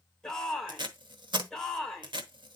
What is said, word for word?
Die! Die!